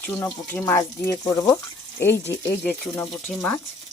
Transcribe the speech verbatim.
চুনো পুঁটি মাছ দিয়ে করব। এই যে এই যে চুনো পুঁটি মাছ,